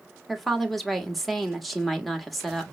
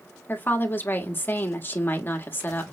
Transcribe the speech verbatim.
Her father was right in saying that she might not have set up